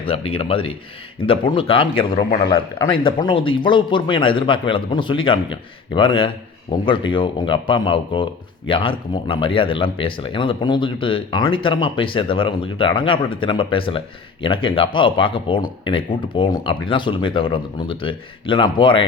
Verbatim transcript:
அப்படிங்கிற மாதிரி இந்த பொண்ணு காமிக்கிறது ரொம்ப நல்லாயிருக்கு. ஆனால் இந்த பொண்ணை வந்து இவ்வளவு பொறுமையை நான் எதிர்பார்க்கவே இல்லை. அந்த பொண்ணு சொல்லி காமிக்கும், பாருங்க உங்கள்கிட்டையோ உங்கள் அப்பா அம்மாவுக்கோ யாருக்குமோ நான் மரியாதை எல்லாம் பேசலை. ஏன்னா அந்த பொண்ணு வந்துக்கிட்டு ஆணித்தரமாக பேச தவிர வந்துக்கிட்டு அடங்காப்பட்டு தினம்ப பேசலை. எனக்கு எங்கள் அப்பாவை பார்க்க போகணும், என்னை கூப்பிட்டு போகணும் அப்படின்னு தான் சொல்லுமே தவிர அந்த பொண்ணு வந்துட்டு இல்லை நான் போகிறேன்